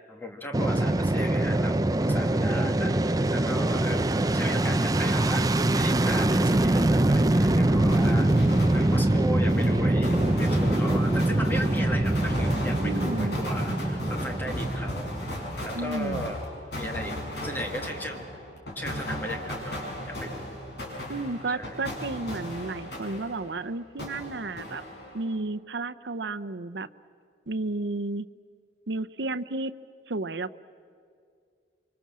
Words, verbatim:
ผมชอบประวัติศาสตร์รัสเซียเนี่ยแล้วศาสนาแล้วก็ใช้วิธีการจัดการต่างๆที่น่าเป็นสิ่งที่น่าสนใจเหมือนมอสโกยังไม่ดูไอ้เนี่ยแต่ซึ่งมันไม่มีอะไรหรอกนะอยากไปดูไปตัวรถไฟใต้ดินเขาแล้วก็มีอะไรส่วนใหญ่ก็เชิงเชิงเชิงสถาปัตยกรรมอยากไปดูก็ก็จริงเหมือนหลายคนก็บอกว่าเอ้ยที่นั่นน่ะแบบมีพระราชวังหรือแบบมีมิวเซียมที่สวยแล้ว